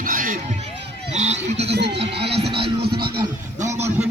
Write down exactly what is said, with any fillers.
lain. Nah, kita kasihkan alasan ayo serangan nomor